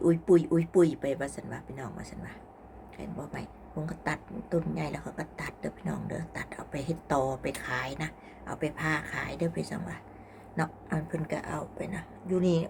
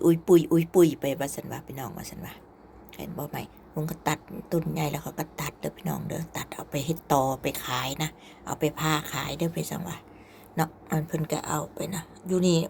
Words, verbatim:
อุ้ยปุยอุ้ยปุยไปว่าสันว่าพี่น้องว่าสันว่าเห็นบ่ไหมผมก็ตัดต้นใหญ่แล้วเขาก็ตัดเด้อพี่น้องเด้อตัดเอาไปเฮ็ดตอไปขายนะเอาไปผ้าขายเด้อไปสังว่าเนาะมันเพิ่นก็เอาไปนะอยู่นี่